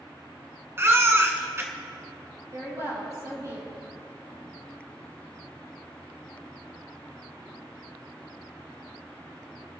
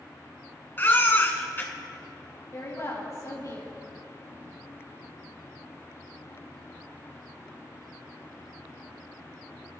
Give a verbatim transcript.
Very well, so be it.